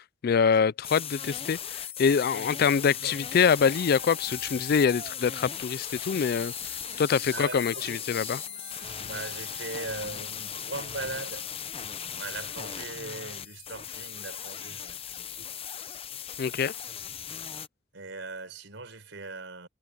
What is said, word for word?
Mais euh, trop hâte de tester. Et en, en termes d'activité à Bali, il y a quoi? Parce que tu me disais, il y a des trucs d'attrape touriste et tout, mais euh, toi, t'as fait quoi comme activité là-bas? Bah, j'ai fait euh, une grande balade. Bah, la plongée, du snorkeling, la plongée, j'en ai fait beaucoup. Ok. Et euh, sinon, j'ai fait un